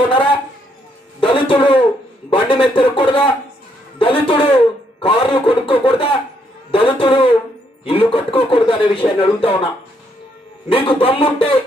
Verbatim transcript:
దళితుడు బండి మీద తిరగకూడదా? దళితుడు కారు కొనుక్కోకూడదా? దళితుడు ఇల్లు కట్టుకోకూడదా అనే విషయాన్ని అడుగుతా ఉన్నా. మీకు దమ్ముంటే